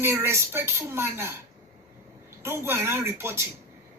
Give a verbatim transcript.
in a respectful manner. Don't go around reporting.